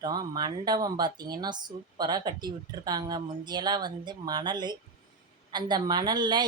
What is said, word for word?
வந்துட்டோம். மண்டபம் பார்த்திங்கன்னா சூப்பராக கட்டி விட்டுருக்காங்க. முந்தியெல்லாம் வந்து மணல், அந்த மணலில்